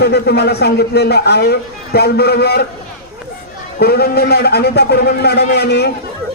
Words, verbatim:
तुम्हाला सांगितलेलं आहे. त्याचबरोबर कुरगुंडे मॅडम अनिता कुरगुंडे मॅडम यांनी